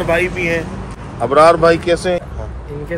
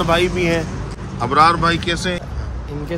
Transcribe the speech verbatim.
भाई भी हैं। अबरार भाई कैसे हैं? इनके